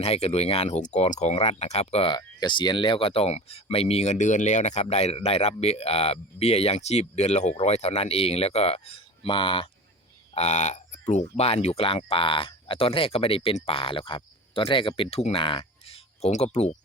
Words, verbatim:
ให้กับหน่วยงานองค์กรของรัฐนะครับก็เกษียณแล้วก็ต้องไม่มีเงินเดือนแล้วนะครับได้ได้รับเบี้ยยังชีพเดือนละหกร้อยเท่านั้นเองแล้วก็มาปลูกบ้านอยู่กลางป่าตอนแรกก็ไม่ได้เป็นป่าแล้วครับตอนแรกก็เป็นทุ่งนาผมก็ปลูก